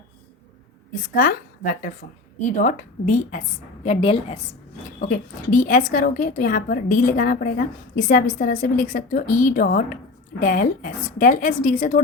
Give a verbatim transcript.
इसका vector form E dot D S या del S. Okay, D S करोगे तो यहाँ पर डी लगाना पड़ेगा। इसे आप इस तरह से भी लिख सकते हो, E dot del S. Del S D से थोड़ा